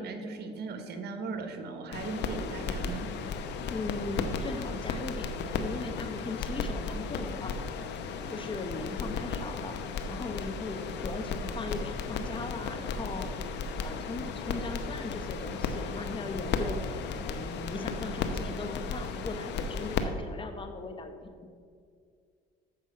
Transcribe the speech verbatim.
里面就是已经有咸淡味儿了，是吗？我还用点加盐吗？嗯，最好加一点，因为大部分新手刚做的话，就是盐放太少了，然后你可以主要只放一点葱姜啦，然后呃葱葱姜蒜这些东西，辣椒盐就你想放什么盐都能放，做它本身的调料包的味道也很